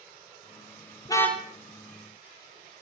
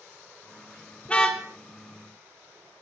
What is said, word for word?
(no speech)